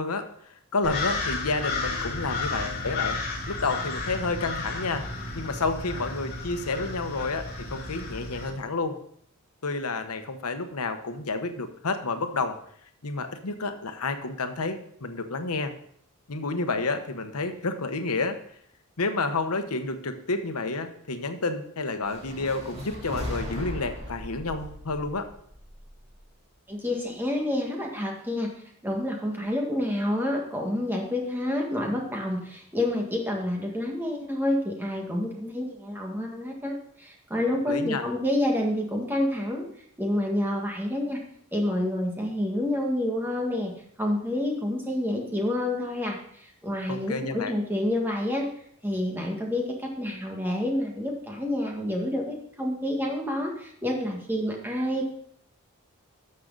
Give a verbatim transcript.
á, có lần á thì gia đình mình cũng làm như vậy các bạn. Lúc đầu thì mình thấy hơi căng thẳng nha, nhưng mà sau khi mọi người chia sẻ với nhau rồi á thì không khí nhẹ nhàng hơn hẳn luôn. Tuy là này không phải lúc nào cũng giải quyết được hết mọi bất đồng, nhưng mà ít nhất á là ai cũng cảm thấy mình được lắng nghe. Những buổi như vậy á thì mình thấy rất là ý nghĩa. Nếu mà không nói chuyện được trực tiếp như vậy á thì nhắn tin hay là gọi video cũng giúp cho mọi người giữ liên lạc và hiểu nhau hơn luôn á. Bạn chia sẻ nghe rất là thật nha. Đúng là không phải lúc nào á cũng giải quyết hết mọi bất đồng, nhưng mà chỉ cần là được lắng nghe thôi thì ai cũng cảm thấy nhẹ lòng hơn hết á. Có lúc Hợp á lý thì nha. không khí gia đình thì cũng căng thẳng, nhưng mà nhờ vậy đó nha, thì mọi người sẽ hiểu nhau nhiều hơn nè, không khí cũng sẽ dễ chịu hơn thôi à. Ngoài Ok những cái nha buổi trò bạn. chuyện như vậy á, thì bạn có biết cái cách nào để mà giúp cả nhà giữ được cái không khí gắn bó, nhất là khi mà ai